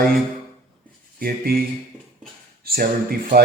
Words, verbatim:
eighty, seventy-five